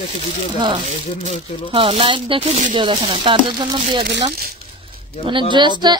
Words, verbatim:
হ্যাঁ লাইক দেখে ভিডিও দেখে না, তাদের জন্য দিয়ে দিলাম। মানে ড্রেসটা